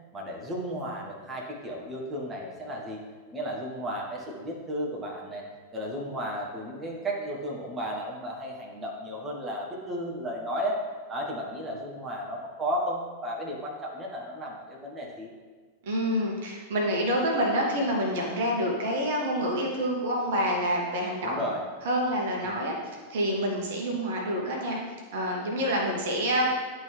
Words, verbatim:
Mà để dung hòa được hai cái kiểu yêu thương này sẽ là gì? Nghĩa là dung hòa cái sự viết thư của bạn này, rồi là dung hòa từ những cái cách yêu thương của ông bà là ông bà hay hành động nhiều hơn là viết thư lời nói đấy. Đó, thì bạn nghĩ là dung hòa nó có không? Và cái điều quan trọng nhất là nó nằm ở cái vấn đề gì? Ừm, mình nghĩ đối với mình á, khi mà mình nhận ra được cái á, ngôn ngữ yêu thương của ông bà là về hành Đúng động rồi. hơn là lời nói á, thì mình sẽ dung hòa được á nha. Ờ, giống như là mình sẽ